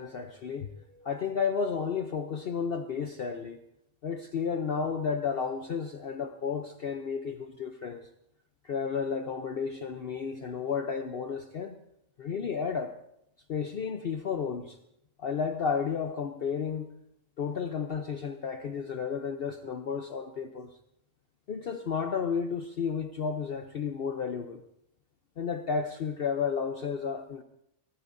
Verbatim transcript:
Actually, I think I was only focusing on the base salary. It's clear now that the allowances and the perks can make a huge difference. Travel, accommodation, meals, and overtime bonus can really add up, especially in FIFA roles. I like the idea of comparing total compensation packages rather than just numbers on papers. It's a smarter way to see which job is actually more valuable. And the tax-free travel allowances are